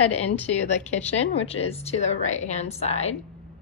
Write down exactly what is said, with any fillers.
Head into the kitchen, which is to the right hand side.